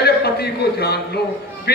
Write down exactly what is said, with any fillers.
पति को जान लो।